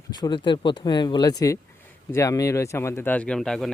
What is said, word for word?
শুরুতে প্রথমে বলেছি যে আমি রয়েছে আমাদের দাসগ্রাম ড্রাগন